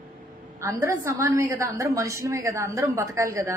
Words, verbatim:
అందరం సమానమే కదా, అందరం మనుషులమే కదా, అందరం బతకాలి కదా.